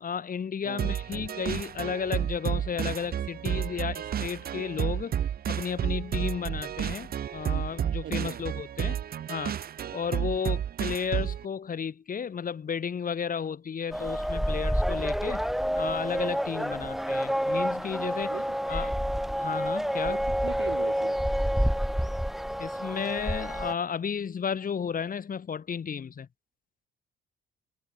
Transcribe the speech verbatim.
आ, India में ही कई अलग अलग जगहों से, अलग अलग सिटीज़ या स्टेट के लोग अपनी अपनी टीम बनाते हैं, आ, जो फेमस लोग होते हैं। हाँ, और वो प्लेयर्स को ख़रीद के, मतलब बेडिंग वगैरह होती है तो उसमें प्लेयर्स को लेके अलग अलग टीम बनाते हैं। मीन्स कि जैसे आ, हाँ हाँ क्या इसमें आ, अभी इस बार जो हो रहा है ना, इसमें फोर्टीन टीम्स हैं।